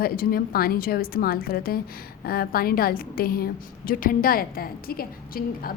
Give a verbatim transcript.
जिनमें हम पानी जो है वो इस्तेमाल करते हैं, पानी डालते हैं जो ठंडा रहता है, ठीक है। जिन अब